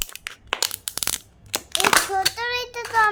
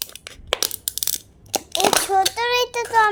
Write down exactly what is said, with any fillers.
এই ছোট